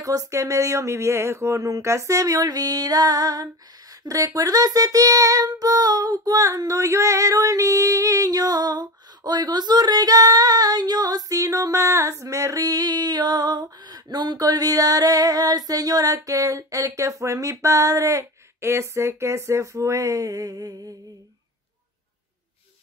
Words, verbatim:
consejos que me dio mi viejo nunca se me olvidan. Recuerdo ese tiempo cuando yo era un niño, oigo sus regaños y no más me río. Nunca olvidaré al señor aquel, el que fue mi padre, ese que se fue.